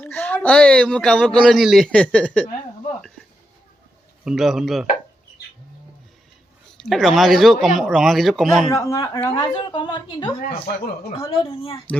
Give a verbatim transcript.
Oi, mau kabur kalau nyili. Hundra, hundra. Rongga keju, rongga keju common. Rongga keju common, kintu. Halo dunia.